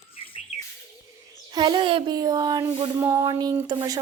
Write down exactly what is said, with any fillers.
Hello everyone, good morning. তোমরা